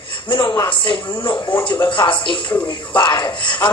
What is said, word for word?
Me no want say no more to because it too bad.